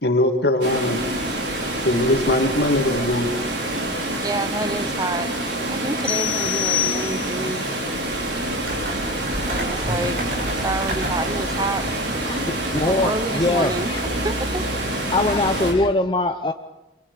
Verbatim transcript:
in North Carolina. So at least my, my neighborhood. Yeah, that is hot. I think today's gonna be like ninety-three. It's like it's already hot. It's hot. More, yeah. I went out to water my uh,